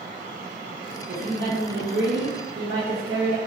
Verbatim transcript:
If you can read, you make us very